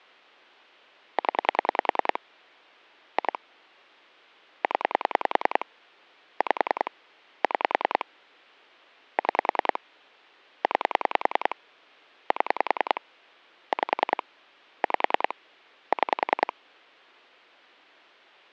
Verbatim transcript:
(no speech)